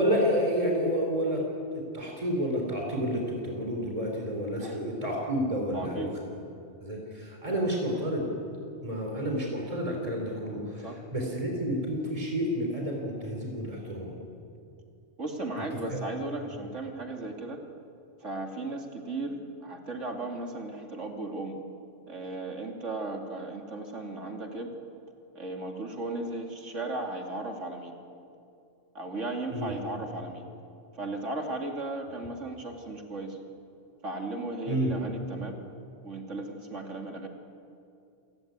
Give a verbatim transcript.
ولا يعني ولا التحطيم ولا التعطيل اللي انتوا بتعملوه دلوقتي ده، ولا اسمه التعقيد ده، ولا تعقيد ازاي؟ انا مش معترض، ما انا مش معترض على الكلام ده كله، صح. بس لازم يكون في شيء من الادب والتهذيب والاحترام. بص معاك، انت بس فاهم؟ عايز اقولك عشان تعمل حاجه زي كده ففي ناس كتير هترجع بقى مثلا ناحيه الاب والام. آه انت ك... انت مثلا عندك ابن، آه ما قلتلوش هو نزل الشارع هيتعرف على مين، او يعني ينفع امم يتعرف على مين. فاللي اتعرف عليه ده كان مثلا شخص مش كويس، فعلمه هي دي امم الاغاني التمام، وانت لازم تسمع كلام الاغاني.